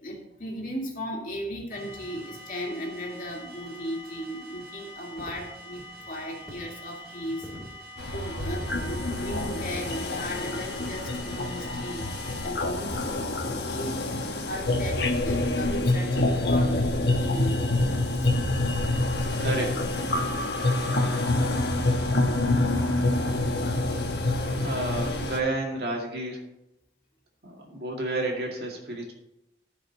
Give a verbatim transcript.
Pilgrims from every country stand under the Bodhi tree, looking upward with quiet tears of peace, pro- uh, proving that Bihar doesn't just follow history, it follows a path that everyone is searching for. Correct. Uh, Gaya and Rajgir, uh, both Gaya radiates a spiritual.